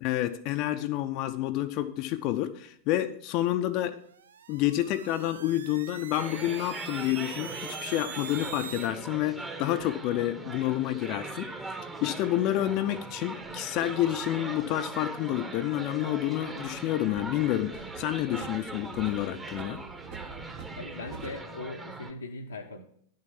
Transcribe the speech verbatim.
Evet, enerjin olmaz, modun çok düşük olur ve sonunda da gece tekrardan uyuduğunda, hani, "Ben bugün ne yaptım?" diye düşünüp hiçbir şey yapmadığını fark edersin ve daha çok, böyle, bunalıma girersin. İşte, bunları önlemek için kişisel gelişimin bu tarz farkındalıkların önemli olduğunu düşünüyorum yani. Bilmiyorum, sen ne düşünüyorsun bu konular hakkında? Ben de o senin dediğin tayfanım.